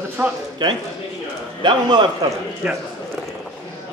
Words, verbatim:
The truck. Okay? That one will have cover. Yeah.